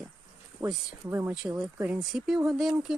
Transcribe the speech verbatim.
Ось вимочили в корінці півгодинки.